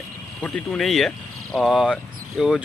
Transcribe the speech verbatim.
Forty two नहीं है। और वो